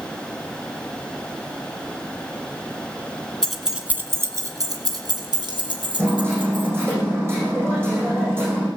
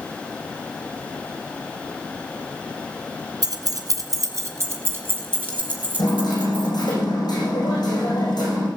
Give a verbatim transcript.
(no speech)